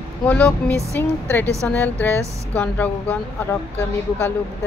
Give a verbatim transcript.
ngolok missing traditional dress gon rogon arok mi bukaluk